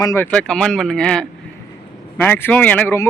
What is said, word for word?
Comment பாக்ஸில் comment பண்ணுங்கள். Maximum எனக்கு ரொம்ப